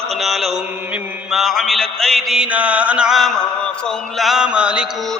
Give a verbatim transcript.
لهم مما عملت أيدينا أنعاما فهم لا مالكون